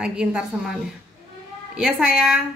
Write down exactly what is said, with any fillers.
lagi ntar semuanya. Iya sayang.